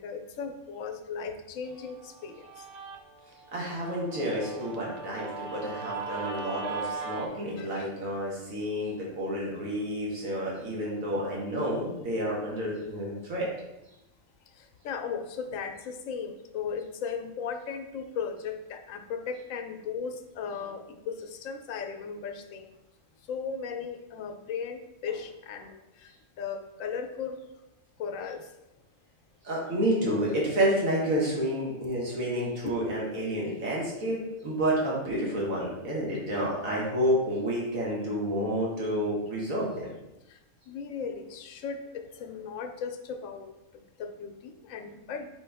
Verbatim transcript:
It's a was life changing experience. I haven't uh, scuba dived, but I have done a lot of snorkeling, like uh, seeing the coral reefs, uh, even though I know they are under uh, threat. Yeah, oh, so that's the same. So it's uh, important to project uh, protect and those uh, ecosystems. I remember seeing so many uh, brilliant fish and the colorful corals. Uh, me too. It felt like a swim, uh, swimming through an alien landscape, but a beautiful one, isn't it? Uh, I hope we can do more to preserve them. We really should. It's uh, not just about the beauty and but